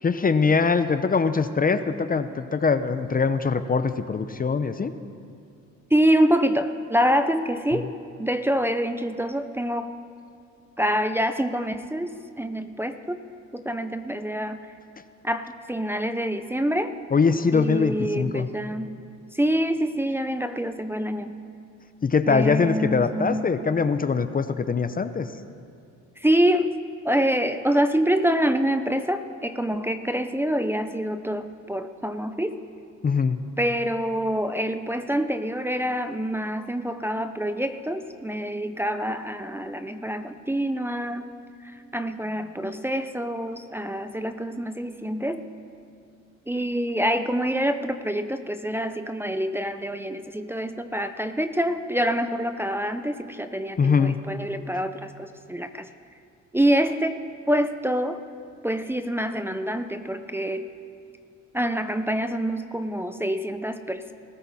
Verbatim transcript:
Qué genial. ¿Te toca mucho estrés? ¿Te toca, te toca entregar muchos reportes y producción y así? Sí, un poquito. La verdad es que sí. De hecho, es bien chistoso. Tengo ah, ya cinco meses en el puesto. Justamente empecé a, a finales de diciembre. Oye, sí, dos mil Y veinticinco. pues ya. Sí, sí, sí, ya bien rápido se fue el año. ¿Y qué tal? ¿Ya sientes que te Em, adaptaste? ¿Cambia mucho con el puesto que tenías antes? sí, eh, o sea, siempre he estado en la misma empresa. Eh, como que he crecido y ha sido todo por home office. Ujú. Pero el puesto anterior era más enfocado a proyectos, me dedicaba a la mejora continua, a mejorar procesos, a hacer las cosas más eficientes. Y ahí como ir a por proyectos, pues era así como de literal de, oye, necesito esto para tal fecha, yo a lo mejor lo acababa antes y pues ya tenía tiempo Ujú. disponible para otras cosas en la casa. Y este puesto, pues sí es más demandante porque en la campaña somos como seiscientas personas